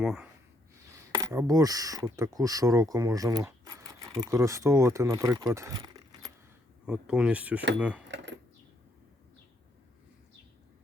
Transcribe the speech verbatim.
Або ж от таку широку можемо використовувати, наприклад, от повністю сюди